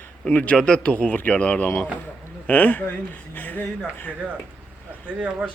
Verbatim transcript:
Onu cadet toku vur kenarda ama. He? Yavaş